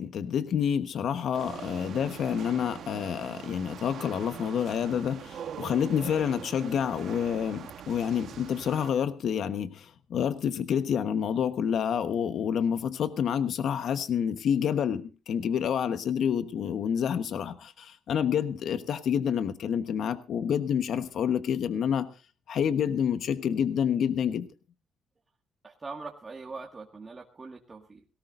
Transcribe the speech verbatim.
أنت اديتني بصراحة آآ دافع إن أنا آآ يعني أتوكّل على الله في موضوع العيادة ده، وخلّيتني فعلًا أتشجّع و ويعني أنت بصراحة غيّرت يعني غيّرت فكرتي عن الموضوع كلّها، و ولمّا فضفضت معاك بصراحة حاسس إن في جبل كان كبير أوي على صدري وات وانزاح بصراحة. أنا بجد ارتحت جدًا لمّا اتكلّمت معاك، وبجد مش عارف أقول لك إيه غير إن أنا حقيقي بجد متشكّر جدًا، جدًا، جدًا. تحت أمرك في أي وقت وأتمنى لك كل التوفيق.